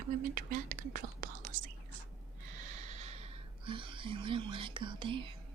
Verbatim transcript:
women rent control policies. Well, I wouldn't want to go there.